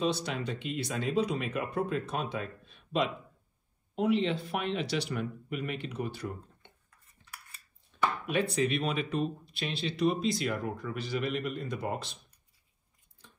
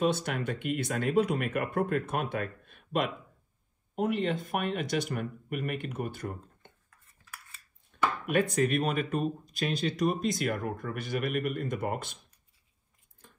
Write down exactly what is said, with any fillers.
first time the key is unable to make appropriate contact, but only a fine adjustment will make it go through. Let's say we wanted to change it to a P C R router, which is available in the box.